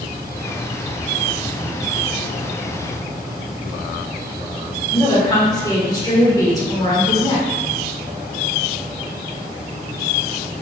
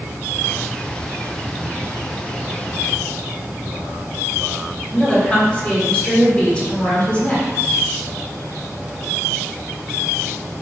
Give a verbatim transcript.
Another confiscated string of beads from around his neck.